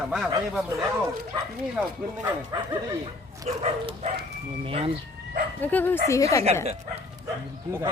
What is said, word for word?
มาใช่ป่ะมึงแล้วที่นี่เราขึ้นได้ไงขึ้นได้อีกโมเมนต์นั่นก็คือสีให้กันเนี่ย